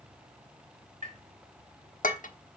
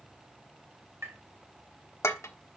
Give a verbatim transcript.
(no speech)